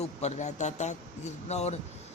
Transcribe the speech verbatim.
ऊपर रहता था कृष्ण और